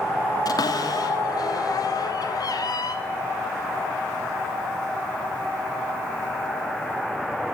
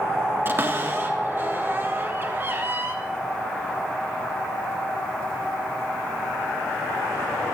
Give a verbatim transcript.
(no speech)